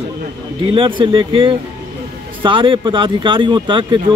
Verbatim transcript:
dealer से लेके सारे पदाधिकारियों तक जो